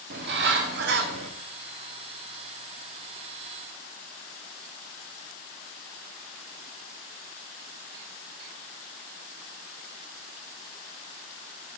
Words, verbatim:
(no speech)